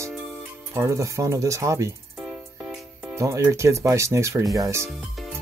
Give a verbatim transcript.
part of the fun of this hobby. Don't let your kids buy snakes for you guys.